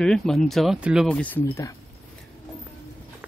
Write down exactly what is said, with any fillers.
먼저 둘러보겠습니다.